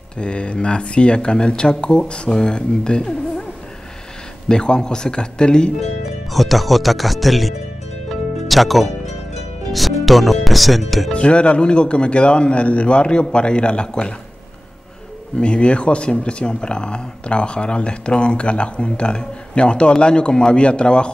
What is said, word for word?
Eh, nací acá en el Chaco, soy de, de Juan José Castelli. J J Castelli, Chaco, tono presente. Yo era el único que me quedaba en el barrio para ir a la escuela. Mis viejos siempre se iban para trabajar al Destronque, a la Junta. De, digamos, todo el año como había trabajo